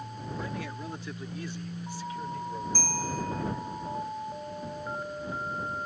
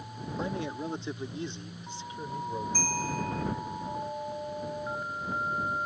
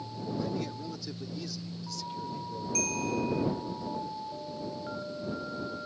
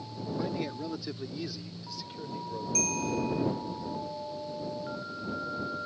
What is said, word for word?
finding it relatively easy to secure new roadway.